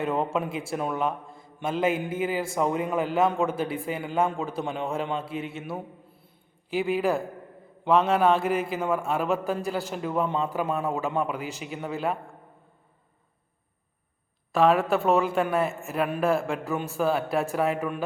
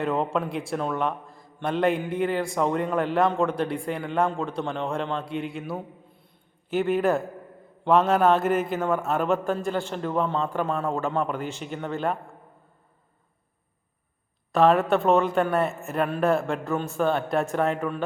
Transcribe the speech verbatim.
ഒരു ഓപ്പൺ കിച്ചണുള്ള നല്ല ഇൻറ്റീരിയർ സൗകര്യങ്ങളെല്ലാം കൊടുത്ത് ഡിസൈൻ എല്ലാം കൊടുത്ത് മനോഹരമാക്കിയിരിക്കുന്നു. ഈ വീട് വാങ്ങാൻ ആഗ്രഹിക്കുന്നവർ അറുപത്തഞ്ച് ലക്ഷം രൂപ മാത്രമാണ് ഉടമ പ്രതീക്ഷിക്കുന്ന വില. താഴത്തെ ഫ്ലോറിൽ തന്നെ രണ്ട് ബെഡ്റൂംസ് അറ്റാച്ച്ഡ് ആയിട്ടുണ്ട്.